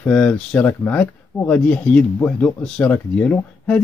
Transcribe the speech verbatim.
في الاشتراك معك وغادي يحيد بوحدو الاشتراك ديالو.